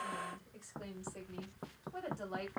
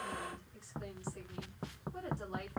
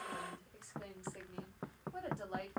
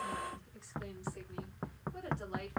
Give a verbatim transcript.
exclaimed Signy. What a delightful